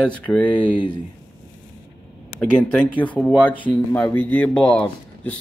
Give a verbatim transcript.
That's crazy. Again, thank you for watching my video blog.